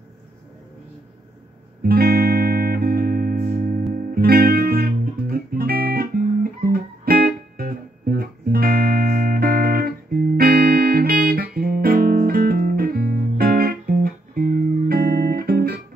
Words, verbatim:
(no speech)